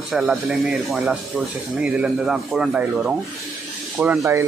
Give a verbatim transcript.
எல்லாத்துலேயுமே இருக்கும், எல்லா டூல் ஸ்டேஷன்லையும். இதுலேருந்து தான் கூலண்ட் ஆயில் வரும். Coolant oil